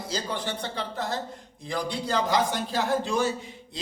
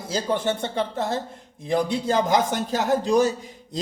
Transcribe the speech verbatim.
एक और स्वयं से करता है। यौगिक या आभास संख्या है जो